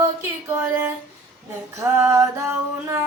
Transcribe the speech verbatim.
কি করে দেখা দাও না।